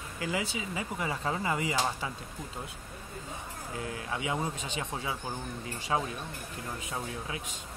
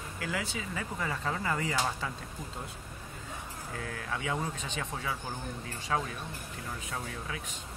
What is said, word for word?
En la, en la época de las cavernas había bastantes putos. Eh, había uno que se hacía follar por un dinosaurio, un tiranosaurio rex.